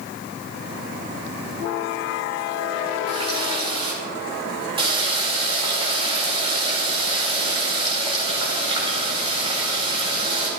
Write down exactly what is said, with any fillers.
(no speech)